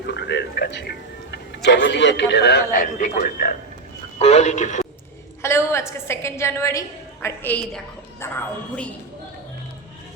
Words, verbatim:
কাছে camellia কেটেরা and decorator quality. Hello, আজকে second জানুয়ারি আর এই দেখো, দাঁড়াও ঘুরি,